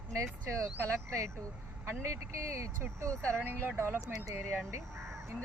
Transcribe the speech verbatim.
Next collectorate అన్నిటికీ చుట్టూ సరౌండింగ్లో development area అండి.